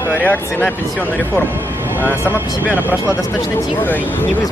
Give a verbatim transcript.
реакции на пенсионную реформу. Сама по себе она прошла достаточно тихо и не вызвала